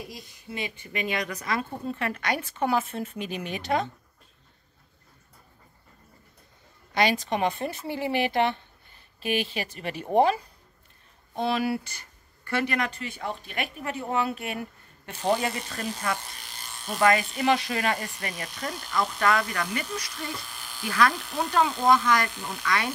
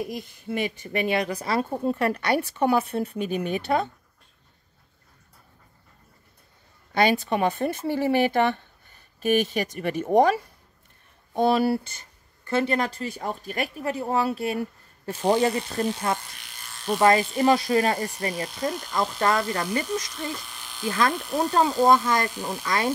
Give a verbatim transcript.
Ich mit, wenn ihr das angucken könnt, eins Komma fünf Millimeter. eins Komma fünf Millimeter gehe ich jetzt über die Ohren. Und könnt ihr natürlich auch direkt über die Ohren gehen, bevor ihr getrimmt habt. Wobei es immer schöner ist, wenn ihr trimmt. Auch da wieder mit dem Strich die Hand unterm Ohr halten und ein